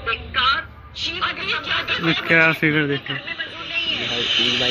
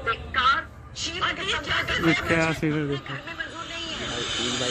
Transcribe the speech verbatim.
क्या सीरियल देखा।